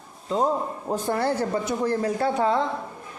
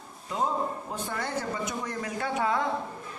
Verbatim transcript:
तो उस समय जब बच्चों को ये मिलता था